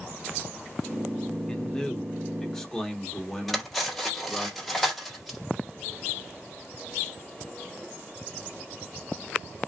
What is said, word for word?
In new, exclaimed the women. Right.